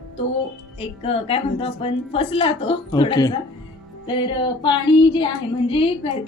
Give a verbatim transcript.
तो एक काय म्हणतो आपण फसला तो थोडासा. तर पाणी जे आहे म्हणजे